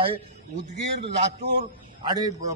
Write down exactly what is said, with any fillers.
उदगीर, लातूर आणि